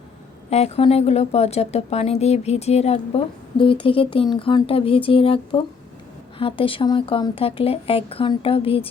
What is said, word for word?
এখন এগুলো পর্যাপ্ত পানি দিয়ে ভিজিয়ে রাখবো। দুই থেকে তিন ঘন্টা ভিজিয়ে রাখবো। হাতে সময় কম থাকলে এক ঘন্টা ভিজিয়ে